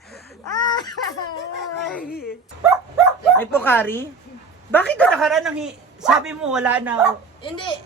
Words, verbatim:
Ay! May Pocari? Bakit na nakaraan ng hi... Sabi mo wala na... Hindi.